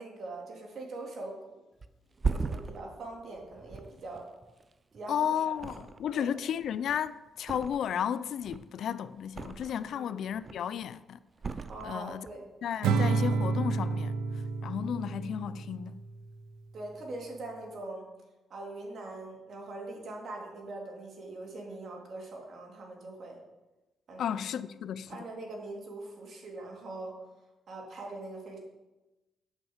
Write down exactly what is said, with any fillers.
那个就是非洲手鼓比较方便，可能也比较比较好上手。哦，我只是听人家敲过，然后自己不太懂这些。我之前看过别人表演，呃，哦，在对。在在一些活动上面，然后弄得还挺好听的。对，特别是在那种啊、云南，然后或者丽江、大理那边儿的那些有一些民谣歌手，然后他们就会，反啊，正是的，是的，是的。穿着那个民族服饰，然后呃拍着那个非